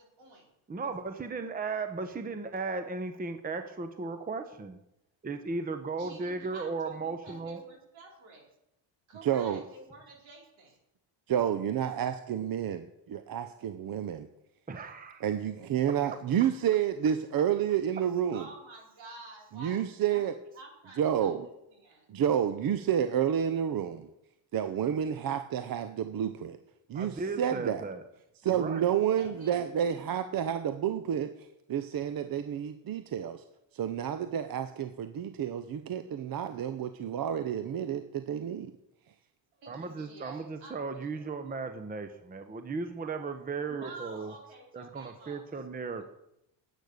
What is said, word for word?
No, but she didn't add. But she didn't add anything extra to her question. It's either gold She didn't digger have or to because they emotional. were separate. Correct. Joe, They weren't adjacent. Joe, you're not asking men, you're asking women. And you cannot, you said this earlier in the room. Oh my God. Why? You said, I'm trying Joe, to understand. Joe, you said earlier in the room that women have to have the blueprint. I You did said say that. that. So You're right. knowing that they have to have the blueprint is saying that they need details. So now that they're asking for details, you can't deny them what you've already admitted that they need. I'm gonna just, I'm gonna just tell you, use your imagination, man. Well, use whatever variable No, okay. that's So gonna okay. fit your narrative.